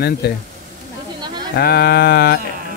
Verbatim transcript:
Uh,